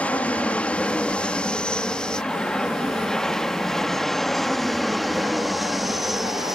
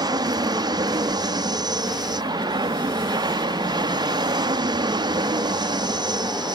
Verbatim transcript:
(no speech)